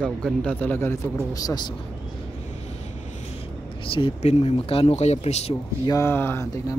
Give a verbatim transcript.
Ganda talaga nito rosas. Oh. Sipin mo yung magkano kaya presyo. Yan, tingnan